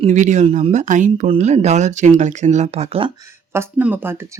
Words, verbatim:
இந்த வீடியோவில் நம்ம ஐம்பொன்னில் டாலர் செயின் கலெக்ஷன்லாம் பார்க்கலாம். ஃபஸ்ட் நம்ம பார்த்துட்டு